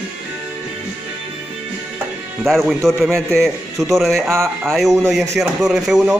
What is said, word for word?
Darwin torpemente su torre de A, A E uno y encierra torre F uno.